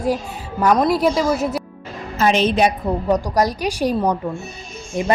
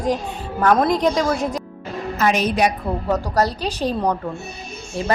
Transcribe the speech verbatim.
যে মামনি খেতে বসেছে। আর এই দেখো গতকালকে সেই মটন, এবার